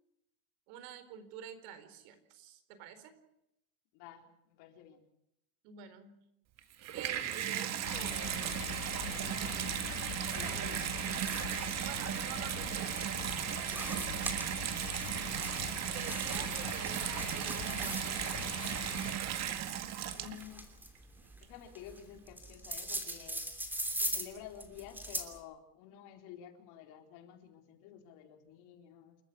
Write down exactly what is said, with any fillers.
una de cultura y tradiciones. ¿Te parece? Va, me parece bien. Bueno. ¿Qué Déjame te digo que esa es capciosa, ¿eh? Porque se celebra dos días, pero uno es el día como de las almas inocentes, o sea, de los niños,